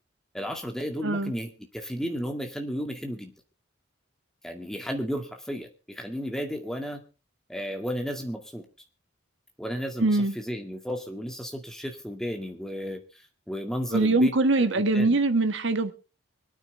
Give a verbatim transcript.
العشر دقايق دول إمم. ممكن ي كفيلين إن هم يخلّوا يومي حلو جدًا. يعني يحلّوا اليوم حرفيًا، يخلّيني بادئ وأنا آآ وأنا نازل مبسوط، وأنا نازل إمم. مصفّي ذهني وفاصل ولسه صوت الشيخ في وداني و ومنظر اليوم البيت كلّه يبقى قدّامي. جميل من حاجة